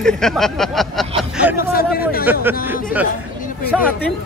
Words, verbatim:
Maniwala po tayo na sa atin,